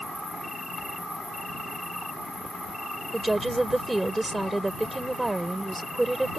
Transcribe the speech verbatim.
The judges of the field decided that the King of Ireland was acquitted of the